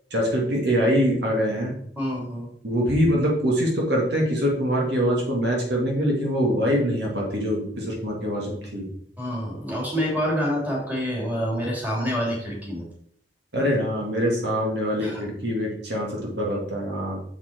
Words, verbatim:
आजकल के एआई आ गए हैं, हुँ, हुँ। वो भी मतलब कोशिश तो करते हैं किशोर कुमार की आवाज़ को मैच करने की, लेकिन वो वाइब नहीं आ पाती जो किशोर कुमार की आवाज़ में थी। हुँ, उसमें एक और गाना था आपका ये अ, मेरे सामने वाली खिड़की में। अरे हाँ, मेरे सामने वाली खिड़की में एक चाँद सा टुकड़ा रहता है। हाँ।